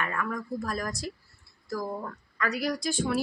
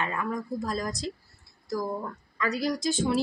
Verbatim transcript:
আর আমরা খুব ভালো আছি। তো আজকে হচ্ছে শনি